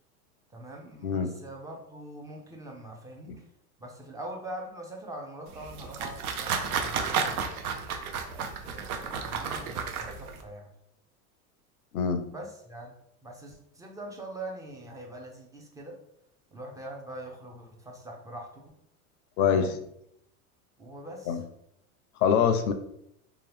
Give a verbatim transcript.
تمام. بس مم. برضو ممكن لما فاهمني، بس في الاول بقى قبل ما اسافر على الامارات طبعا هروح اقعد في الصفحه يعني. مم. بس يعني بس الصيف ده ان شاء الله يعني هيبقى لذيذ كده، الواحد هيعرف بقى يخرج ويتفسح براحته كويس. وبس. خلاص.